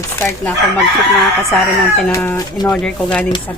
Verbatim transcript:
Start na ako mag-shoot mga kasari ng pina-in-order ko galing sa